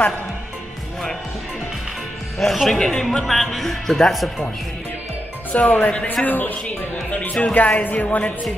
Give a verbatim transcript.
Shrink it. So that's the point. So like two two guys here wanted to